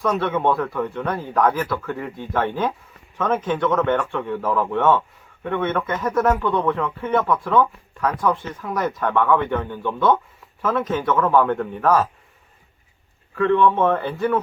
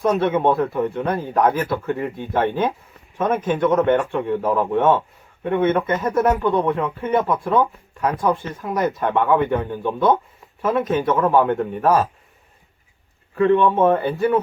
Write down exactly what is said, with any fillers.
특선적인 멋을 더해주는 이 나리에터 그릴 디자인이 저는 개인적으로 매력적이더라고요. 그리고 이렇게 헤드램프도 보시면 클리어 파츠로 단차 없이 상당히 잘 마감이 되어 있는 점도 저는 개인적으로 마음에 듭니다. 그리고 한번 엔진룸